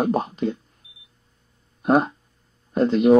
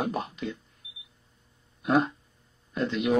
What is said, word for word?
不好，对啊，那这就